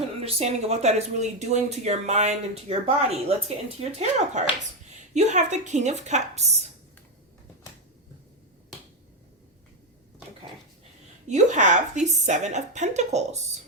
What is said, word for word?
an understanding of what that is really doing to your mind and to your body. Let's get into your tarot cards. You have the King of Cups. Okay. You have the Seven of Pentacles.